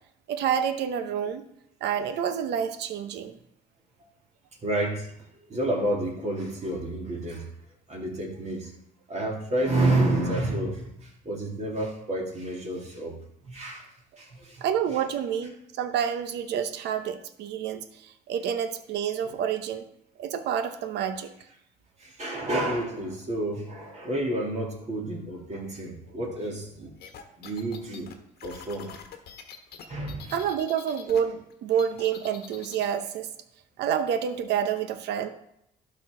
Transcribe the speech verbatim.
It had it in a room, and it was life changing. Right? It's all about the quality of the ingredients and the techniques. I have tried making it at home, but it never quite measures up. I know what you mean. Sometimes you just have to experience it in its place of origin. It's a part of the magic. Definitely. So, when you are not coding or painting, what else do you do for fun? I'm a bit of a board, board game enthusiast. I love getting together with a friend.